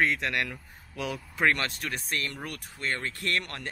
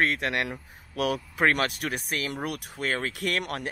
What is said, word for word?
street, and then we'll pretty much do the same route where we came on the